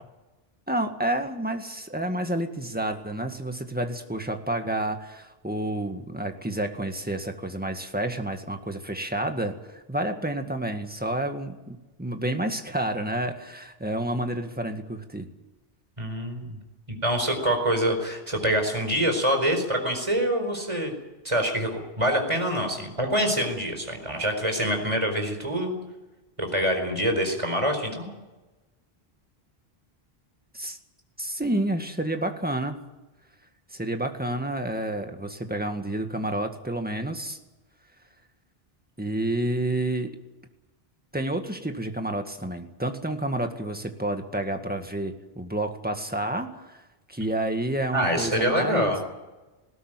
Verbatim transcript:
Não, é mais, é mais elitizada, né? Se você tiver disposto a pagar ou eh, quiser conhecer essa coisa mais fecha, mais uma coisa fechada, vale a pena também. Só é um, um- bem mais caro, né? É uma maneira diferente de curtir. Hum. Então, se eu, qualquer coisa, se eu pegasse um dia só desse para conhecer, ou você, você acha que vale a pena ou não? Assim, para conhecer um dia só, então, já que vai ser minha primeira vez de tudo, eu pegaria um dia desse camarote, então? S- Sim, acho que seria bacana. Seria bacana é, você pegar um dia do camarote, pelo menos. E tem outros tipos de camarotes também. Tanto tem um camarote que você pode pegar para ver o bloco passar, que aí é uma Ah, isso coisa seria mais. legal.